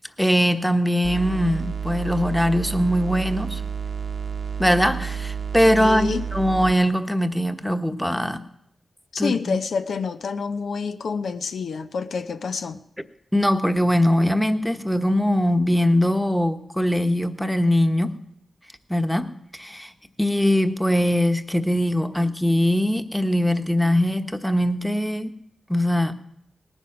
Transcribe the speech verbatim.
Eh, también, pues los horarios son muy buenos, ¿verdad? Pero ay, Sí, no, hay algo que me tiene preocupada. Tú- sí, te, se te nota no muy convencida. ¿Por qué? ¿Qué pasó? No, porque bueno, obviamente estuve como viendo colegios para el niño, ¿verdad? Y pues, ¿qué te digo? Aquí el libertinaje es totalmente, o sea,